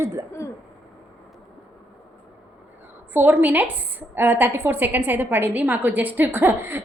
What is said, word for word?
Four minutes thirty four seconds అయితే పడింది. మాకు జస్ట్